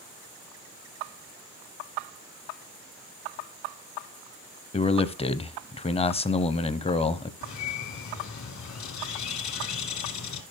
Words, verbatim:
We were lifted, between us and the woman and girl,